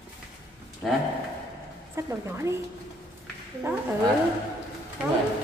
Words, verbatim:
Nè. Xách đồ nhỏ đi. Đó, ừ. À, đó.